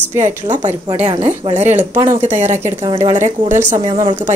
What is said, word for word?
Crispy ആയിട്ടുള്ള പരിപ്പ് വടയാണ്. വളരെ എളുപ്പമാണ് നമുക്ക് തയ്യാറാക്കി എടുക്കാൻ വേണ്ടി. വളരെ കൂടുതൽ സമയം നമുക്ക്